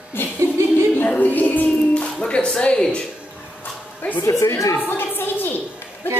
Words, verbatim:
Look at Sage. Where's look Sage? At Sagey. Look at Sagey. Look